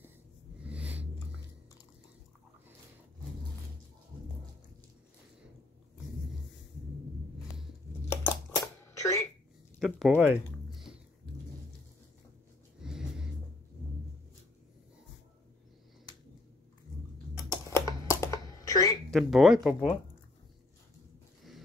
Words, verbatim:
Treat. Good boy. Treat. Good boy, Papa.